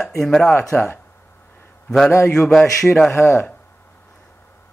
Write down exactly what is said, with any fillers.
امرأته ولا يباشرها